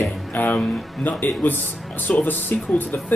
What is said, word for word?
Um, not, it was sort of a sequel to the